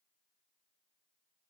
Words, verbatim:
(no speech)